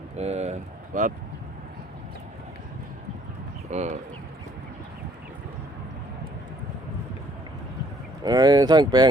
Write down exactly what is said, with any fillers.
Pat.ไอ้ทั้งแปลง